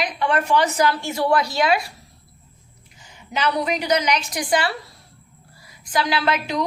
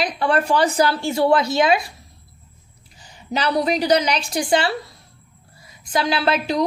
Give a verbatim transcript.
Our first sum is over here. Now moving to the next sum. Sum number two.